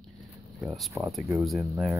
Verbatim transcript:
Got a spot that goes in there.